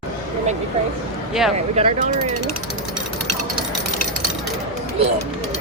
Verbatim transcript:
You make me crazy? Yeah. Okay, we got our dollar in.